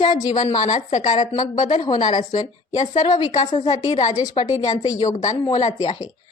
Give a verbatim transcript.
च्या जीवनमानात सकारात्मक बदल होणार असून या सर्व विकासासाठी राजेश पाटील यांचे योगदान मोलाचे आहे।